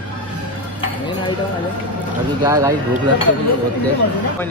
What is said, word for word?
अभी क्या गाइस भूख लगती है बहुत तेज।